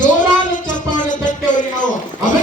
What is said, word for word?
ಜೋರಾದ ಚಪ್ಪಾಳೆ ತಟ್ಟೆಯವರಿಗೆ ನಾವು